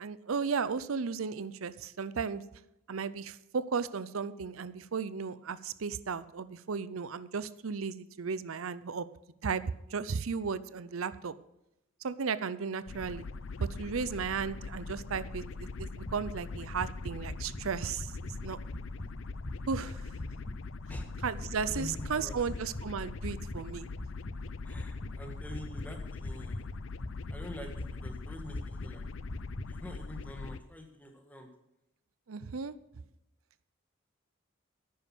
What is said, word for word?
And oh yeah, also losing interest. Sometimes I might be focused on something, and before you know, I've spaced out, or before you know, I'm just too lazy to raise my hand up to type just few words on the laptop. Something I can do naturally. But to raise my hand and just type it, it, it becomes like a hard thing, like stress. It's not. Oof, can't, that's just, can't someone just come and do it for me? I'm telling you that feeling. I don't like it because it always makes me feel like you've not even done much. Why are you feeling overwhelmed? Mm-hmm.